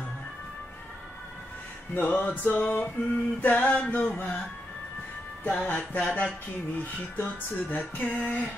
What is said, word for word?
望んだのはただ君一つだけ